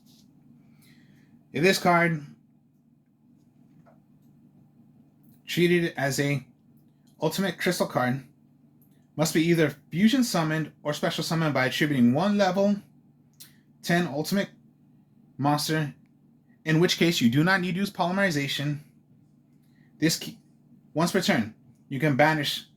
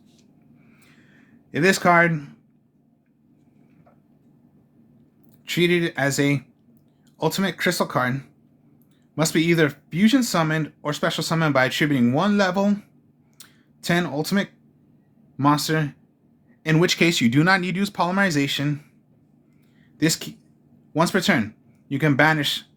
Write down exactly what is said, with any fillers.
In this card, treated as a ultimate crystal card, must be either fusion summoned or special summoned by attributing one level ten ultimate monster, in which case you do not need to use polymerization. This key, once per turn, you can banish